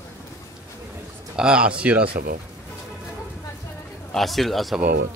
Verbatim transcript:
아, 아시라 사바. 아실 아사바와.